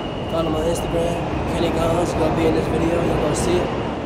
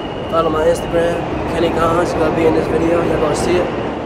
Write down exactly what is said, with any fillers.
Follow my Instagram, Kenny Gons. It's gonna be in this video. Y'all gonna see it.